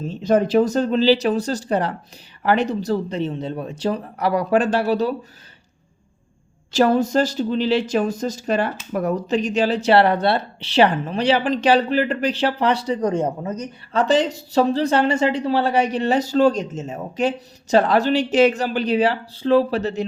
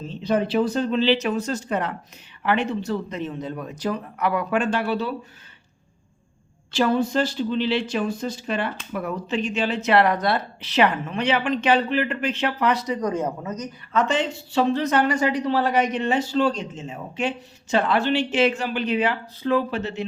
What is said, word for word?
Sorry चौसष्ट गुणिले चौसष्ट करा आणि तुमचं उत्तर येऊन जाईल बघा. चौ परत दाखवतो, चौसष्ट गुणिले चौसष्ट करा बघा, उत्तर किती आलं चार हजार शहाण्णव. म्हणजे आपण कॅल्क्युलेटरपेक्षा फास्ट करूया आपण. ओके, आता एक समजून सांगण्यासाठी तुम्हाला काय केलेलं आहे, स्लो घेतलेला आहे. ओके, चला अजून एक एक्झाम्पल घेऊया स्लो पद्धतीने.